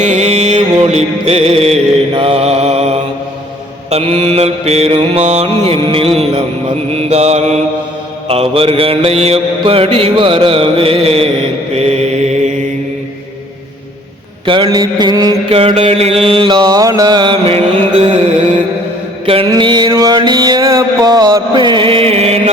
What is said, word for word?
ஒளிப்பேனா. அண்ணல் பெருமான் என்னில்லம் வந்தால் அவர்களை எப்படி வரவேற்பேன். களிப்பின் கடலில் ஆழமென்று கண்ணீர் வழிய பார்ப்பேன்.